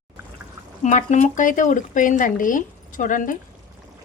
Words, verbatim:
Mutton ముక్క అయితే ఉడికిపోయిందండి చూడండి.